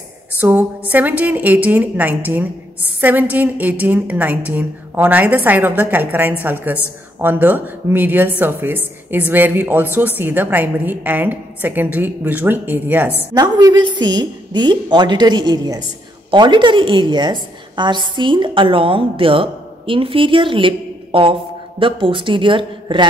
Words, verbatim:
So seventeen, eighteen, nineteen, seventeen, eighteen, nineteen on either side of the calcarine sulcus on the medial surface is where we also see the primary and secondary visual areas. Now we will see the auditory areas. Auditory areas are seen along the inferior lip of the posterior